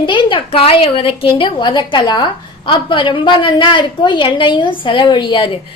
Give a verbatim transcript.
இந்த காயை வதக்கிண்டு வதக்கலாம். அப்ப ரொம்ப நல்லா இருக்கும், எண்ணெயும் செலவழியாது.